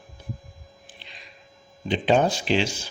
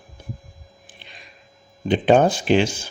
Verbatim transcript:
The task is